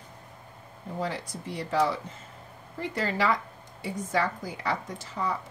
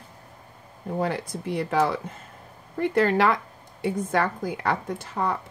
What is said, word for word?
I want it to be about right there, not exactly at the top,